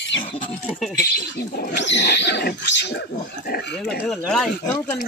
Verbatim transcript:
देखो देखो लड़ाई क्यों करनी